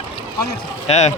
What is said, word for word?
হ্যাঁ